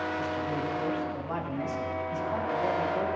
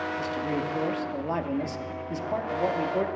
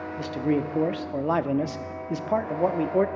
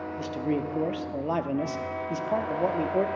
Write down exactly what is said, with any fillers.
is to reinforce the liveliness. He's part of what we